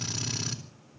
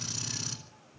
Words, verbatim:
(no speech)